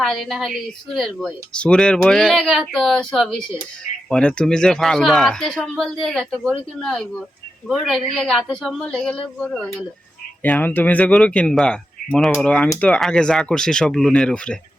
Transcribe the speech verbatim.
পারি না খালি সুরের বয়ে সুরের বয়ে লাগা তো সবই শেষ মানে তুমি যে ফালবা হাতে সম্বল দিয়ে একটা গরু কিনা হইব গরুটা নিলে হাতে সম্বল হয়ে গেল গরু হয়ে গেল এখন তুমি যে গরু কিনবা মনে করো আমি তো আগে যা করছি সব লোনের উপরে